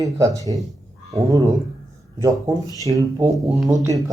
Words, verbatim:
কাছে অনুরোধ, যখন শিল্প উন্নতির